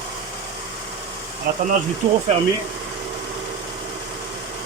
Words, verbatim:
En attendant, je vais tout refermer.